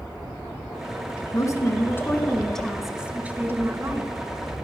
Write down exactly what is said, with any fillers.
Most men were coordinated tasks which they did not like.